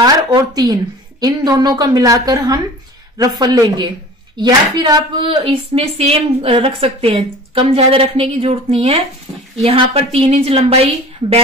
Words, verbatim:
चार और तीन, इन दोनों का मिलाकर हम रफल लेंगे। या फिर आप इसमें सेम रख सकते हैं, कम ज्यादा रखने की जरूरत नहीं है। यहाँ पर तीन इंच लंबाई